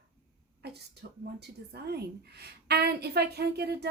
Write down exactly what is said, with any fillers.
I just don't want to design. And if I can't get it done,